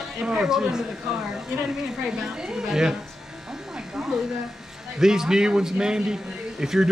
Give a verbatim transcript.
If oh, I rolled into the car, you know what I mean? It probably bounced. Yeah. Oh my God. These new ones, Mandy, if you're